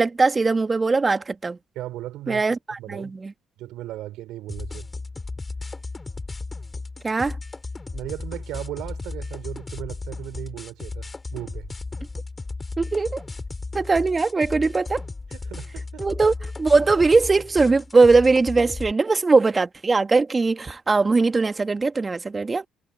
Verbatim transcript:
लगता सीधा मुंह पे बोला, बात खत्म। क्या बोला तुमने? मेरा ये मानना बताओ, ही है। जो तुम्हें लगा कि नहीं बोलना चाहिए। क्या? मैंने कहा तुमने क्या बोला आज तक ऐसा जो तुम्हें लगता है तुम्हें नहीं बोलना चाहिए था मुंह पे? पता नहीं यार, मेरे को नहीं पता। वो तो वो तो मेरी सिर्फ सुरभि, मतलब मेरी जो बेस्ट फ्रेंड है, बस वो बताती है आकर कि अ, मोहिनी तूने ऐसा कर दिया, तूने वैसा कर दिया।